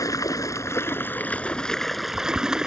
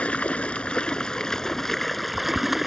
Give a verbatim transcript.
(no speech)